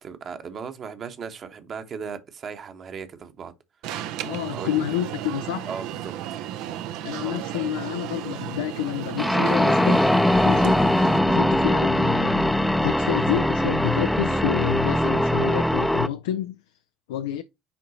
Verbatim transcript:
تبقى البطاطس ما بحبهاش ناشفة، بحبها كده سايحة مهرية كده في بعض. اه تكون أو مهروسة كده صح؟ اه بالظبط. أنا نفس الم- أنا برضه بحبها كده بيبقى نفس النظام. بحط فيها زيت وشوية بطاطس وبصل وشوية طماطم وأجي